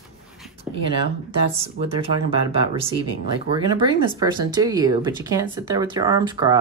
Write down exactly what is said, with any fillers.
You know, that's what they're talking about, about receiving. Like, we're going to bring this person to you, but you can't sit there with your arms crossed.